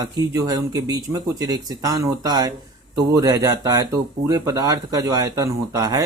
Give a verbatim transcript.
आँखी जो है उनके बीच में कुछ रेगिस्तान होता है तो वो रह जाता है। तो पूरे पदार्थ का जो आयतन होता है